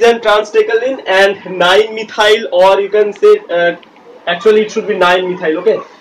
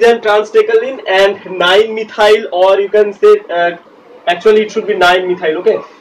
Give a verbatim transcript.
then trans-decalin and nine methyl, or you can say uh, actually it should be nine methyl. Okay,